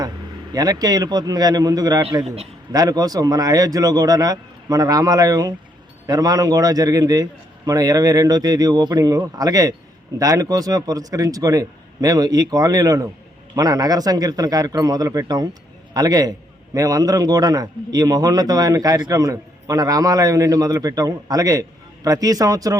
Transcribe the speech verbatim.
వెనక్కే వెళ్ళిపోతుంది కానీ ముందుకు రావట్లేదు. దానికోసం మన అయోధ్యలో కూడా మన రామాలయం నిర్మాణం కూడా జరిగింది, మన ఇరవై రెండో తేదీ ఓపెనింగు. అలాగే దానికోసమే పురస్కరించుకొని మేము ఈ కాలనీలోను మన నగర సంకీర్తన కార్యక్రమం మొదలుపెట్టాము. అలాగే మేమందరం కూడా ఈ మహోన్నతమైన కార్యక్రమం మన రామాలయం నుండి మొదలుపెట్టాము. అలాగే ప్రతి సంవత్సరం